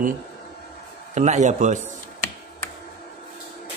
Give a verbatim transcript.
Kena ya bos.